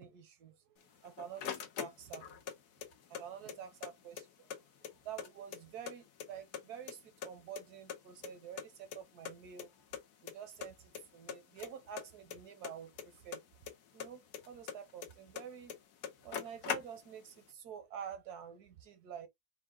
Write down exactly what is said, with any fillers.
issues. I cannot accept. I cannot accept questions. That was very like very sweet onboarding process. They already set up my mail. They just sent it to me. They even asked me the name I would prefer. You know, all those type of things. Very but Nigeria just makes it so hard and rigid, like